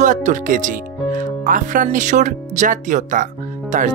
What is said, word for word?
চুয়াত্তর কেজি। আফরান নিশোর জাতীয়তা, তার